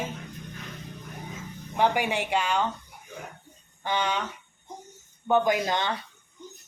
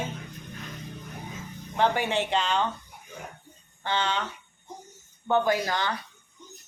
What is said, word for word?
Babay na ikaw? Ah, babay na?